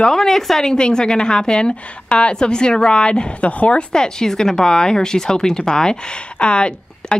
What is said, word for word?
So many exciting things are going to happen. Uh, Sophie's going to ride the horse that she's going to buy, or she's hoping to buy. Uh,